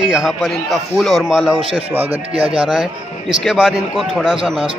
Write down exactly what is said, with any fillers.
यहाँ पर इनका फूल और मालाओं से स्वागत किया जा रहा है। इसके बाद इनको थोड़ा सा नाश्ता